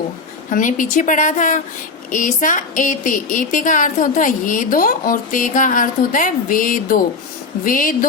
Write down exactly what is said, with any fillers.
हमने पीछे पढ़ा था ऐसा एते, एते का अर्थ होता है ये दो और ते का अर्थ होता है वे दो, वे दो